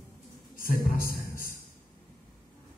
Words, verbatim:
sem presença.